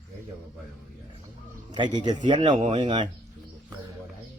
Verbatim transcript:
ใกล้จะเสียนแล้วว่ายังไง